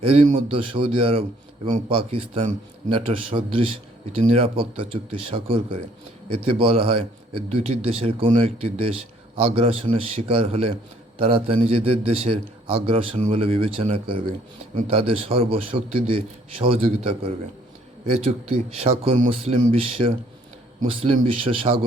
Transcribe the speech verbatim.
এরই মধ্যে সৌদি আরব এবং পাকিস্তান ন্যাটোর সদৃশ একটি নিরাপত্তা চুক্তি স্বাক্ষর করে। এতে বলা হয়, এই দুটি দেশের কোনো একটি দেশ আগ্রাসনের শিকার হলে তারা তা নিজেদের দেশের আগ্রাসন বলে বিবেচনা করবে এবং তাদের সর্বশক্তি দিয়ে সহযোগিতা করবে। এই চুক্তি স্বাক্ষর মুসলিম বিশ্ব মুসলিম বিশ্ব সাগর